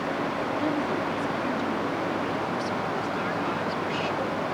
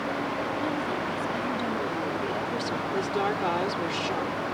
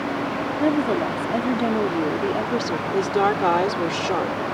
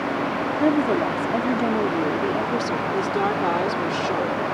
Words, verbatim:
Nevertheless, every demo year, the Ever Circle's dark eyes were sharp.